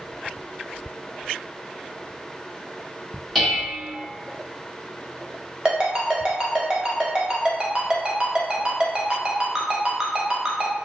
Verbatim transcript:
(no speech)